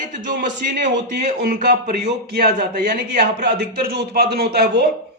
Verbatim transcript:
जो मशीनें होती है उनका प्रयोग किया जाता है, यानी कि यहाँ पर अधिकतर जो उत्पादन होता है वो